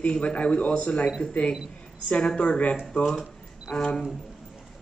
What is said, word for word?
But I would also like to thank Senator Recto. Um,